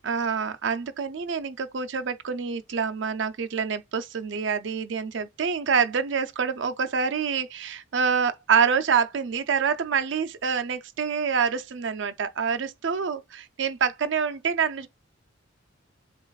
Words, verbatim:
ఆ! అందుకని నేనింక కూర్చోబెట్టుకొని ఇట్లా అమ్మ నాకిట్లా నొప్పొస్తుంది అది ఇది అని చెప్తే ఇంకా అర్థం చేసుకోవడం ఒక్కోసారి ఆహ్, ఆ రోజు ఆపింది. తర్వాత మళ్ళీ స్ ఆహ్, నెక్స్ట్ డే అరుస్తుందనమాట. అరుస్తూ నేను పక్కనే ఉంటే నన్ను